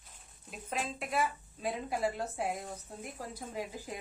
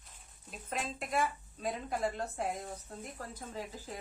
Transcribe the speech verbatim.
different గా maroon colour లో శారీ వస్తుంది, కొంచెం రెడ్ షేడ్